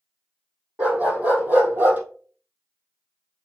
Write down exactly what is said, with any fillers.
(no speech)